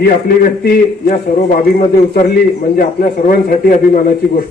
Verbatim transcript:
ही आपली व्यक्ती या सर्व बाबीमध्ये उतरली म्हणजे आपल्या सर्वांसाठी अभिमानाची गोष्ट